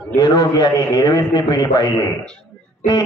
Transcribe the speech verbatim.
निरोगी आणि निर्व्यसनी पिढी पाहिजे.